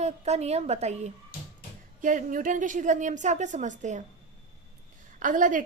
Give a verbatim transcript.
का नियम बताइए, या न्यूटन के शीतलन नियम से आप क्या समझते हैं। अगला देख